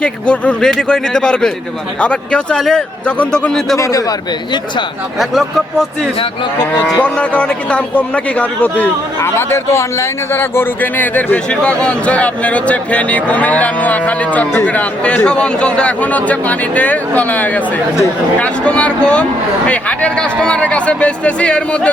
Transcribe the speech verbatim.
Ready করে নিতে পারবে, আবার কেউ চাইলে যখন তখন নিতে পারবে ইচ্ছা। এক লক্ষ পঁচিশ এক লক্ষ পঁচিশ বন্যার কারণে কি দাম কম নাকি গাভী প্রতি? আমাদের তো অনলাইনে যারা গরু কেনে এদের বেশিরভাগ অঞ্চল আপনার হচ্ছে ফেনী, কুমিল্লা, নোয়াখালী, চট্টগ্রাম, এসব অঞ্চল তো এখন হচ্ছে পানিতে তলায় গেছে, কাস্টমার কম। এই হাটের কাস্টমারের কাছে বেচতেছি, এর মধ্যে